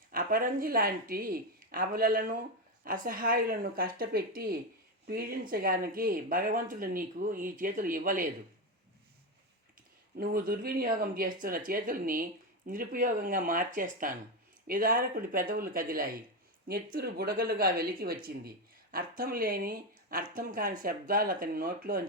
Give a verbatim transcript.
అపరంజి లాంటి అబలలను అసహాయులను కష్టపెట్టి పీడించడానికి భగవంతుడు నీకు ఈ చేతులు ఇవ్వలేదు. నువ్వు దుర్వినియోగం చేస్తున్న చేతుల్ని నిరుపయోగంగా మార్చేస్తాను. విదారకుడి పెదవులు కదిలాయి. నెత్తురు బుడగలుగా వెలికి వచ్చింది. అర్థం లేని అర్థం కాని శబ్దాలు అతని నోట్లో